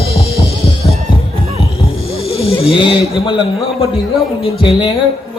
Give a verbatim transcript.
Ye, cuma lengah apa dingah mungkin celeng